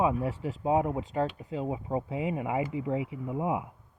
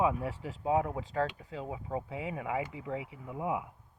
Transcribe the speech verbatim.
on this, this bottle would start to fill with propane and I'd be breaking the law.